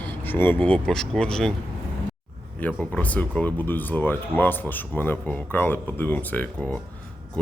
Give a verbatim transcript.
щоб не було пошкоджень. Я попросив, коли будуть зливати масло, щоб мене погукали, подивимося, якого